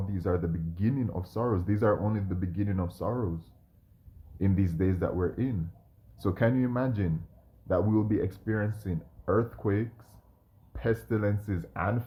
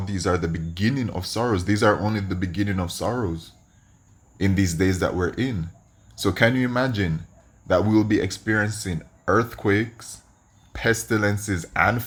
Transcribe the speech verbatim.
these are the beginning of sorrows. These are only the beginning of sorrows in these days that we're in. So can you imagine that we will be experiencing earthquakes, pestilences, and